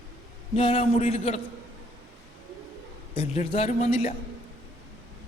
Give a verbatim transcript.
ഞാൻ ആ മുറിയിൽ കിടന്നു. എൻ്റെ അടുത്ത് ആരും വന്നില്ല.